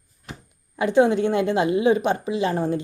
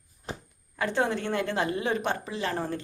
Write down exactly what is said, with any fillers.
അടുത്ത് വന്നിരിക്കുന്നത് അതിൻ്റെ നല്ലൊരു പർപ്പിളിലാണ് വന്നിരിക്കുന്നത്.